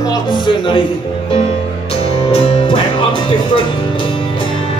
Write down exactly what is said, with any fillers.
thoughts and I went on different